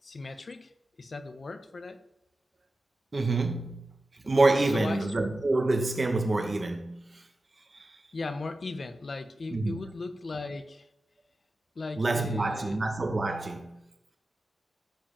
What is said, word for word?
Symmetric? Is that the word for that? Hmm. More So even. I The, the skin was more even. yeah, more even. Like it, it would Mhm. look like like Less blotchy, uh not so blotchy.